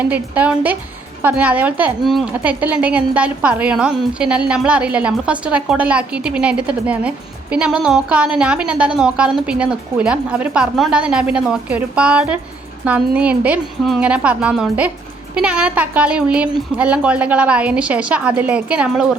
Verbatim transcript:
എൻ്റെ ഇട്ടുകൊണ്ട് പറഞ്ഞാൽ അതേപോലത്തെ തെറ്റലുണ്ടെങ്കിൽ എന്തായാലും പറയണം. എന്ന് വെച്ച് കഴിഞ്ഞാൽ നമ്മളറിയില്ലല്ലോ, നമ്മൾ ഫസ്റ്റ് റെക്കോർഡെല്ലാം ആക്കിയിട്ട് പിന്നെ അതിൻ്റെ തിടുന്നതാണ്. പിന്നെ നമ്മൾ നോക്കാനോ ഞാൻ പിന്നെ എന്തായാലും നോക്കാനൊന്നും പിന്നെ നിൽക്കൂല. അവർ പറഞ്ഞുകൊണ്ടാണ് ഞാൻ പിന്നെ നോക്കി. ഒരുപാട് നന്ദിയുണ്ട് ഇങ്ങനെ പറഞ്ഞതുകൊണ്ട്. പിന്നെ അങ്ങനെ തക്കാളി ഉള്ളിയും എല്ലാം ഗോൾഡൻ കളർ ആയതിന് ശേഷം അതിലേക്ക് നമ്മൾ